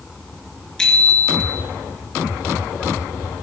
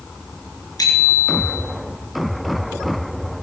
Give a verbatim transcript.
(no speech)